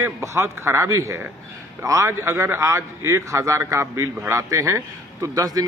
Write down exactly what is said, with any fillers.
बहुत खराबी है। आज अगर आज एक हजार का बिल भराते हैं तो दस दिन